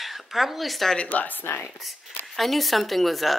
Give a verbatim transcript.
Probably started last night. I knew something was up.